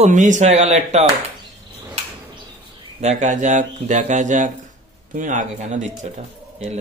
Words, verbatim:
Miss হয়ে গেল একটা। দেখা যাক দেখা যাক। তুমি আগে কেন দিচ্ছ ওটা?